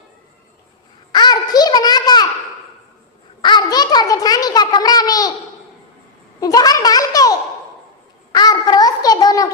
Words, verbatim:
और खीर बनाकर और जेठ और जेठानी का कमरा में जहर डाल के और परोस के दोनों